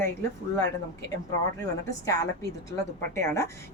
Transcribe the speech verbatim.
സൈഡിൽ ഫുള്ളായിട്ട് നമുക്ക് എംബ്രോയ്ഡറി വന്നിട്ട് സ്കാലപ്പ് ചെയ്തിട്ടുള്ള ദുപ്പട്ടയാണ്.